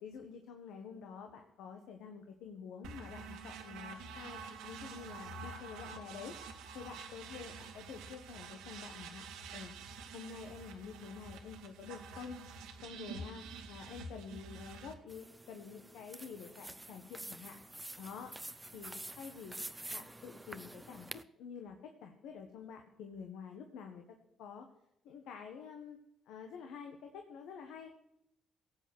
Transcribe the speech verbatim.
Ví dụ như trong ngày hôm đó bạn có xảy ra một cái tình huống mà bạn chọn sai, ví dụ như là đi chơi với bạn bè đấy, thì bạn có thể có thể chia sẻ với chồng bạn là ừ, hôm nay em làm như thế này em thấy có được không, xong rồi nha à, em cần gốc cần những cái gì để cải cải thiện chẳng hạn. Đó thì thay vì bạn tự tìm cái cảm xúc như là cách giải quyết ở trong bạn, thì người ngoài lúc nào người ta cũng có những cái um, uh, rất là hay, những cái cách nó rất là hay.